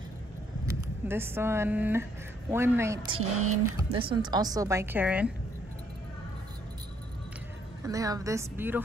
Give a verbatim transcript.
This one, one nineteen. This one's also by Karen. And they have this beautiful